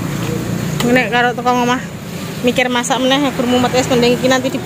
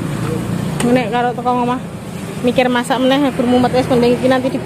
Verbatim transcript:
Nek karo teko omah mikir masak meneh gur mumet wis mending iki nanti di